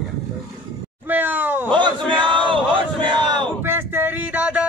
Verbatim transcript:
होश में आओ, होश में आओ, होश में आओ। भूपेश तेरी दादा